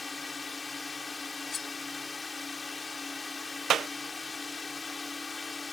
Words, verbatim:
(no speech)